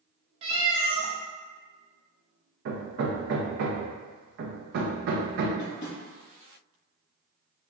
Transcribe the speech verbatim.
(no speech)